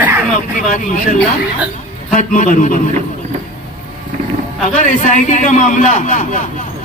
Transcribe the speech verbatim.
मैं अपनी बात इंशाल्लाह खत्म करूंगा। अगर एस आई टी का मामला